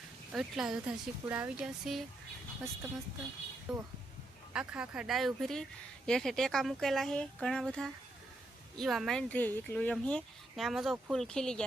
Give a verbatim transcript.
એટલા બધા શીકુડા આવી ગયા છે મસ્ત મસ્ત તો આખા આખા ડાયું ભરી હેઠે ટેકા મૂકેલા છે ઘણા બધા એવા માંડ રે એટલું એમ હે ને આમાં તો ફૂલ ખીલી ગયા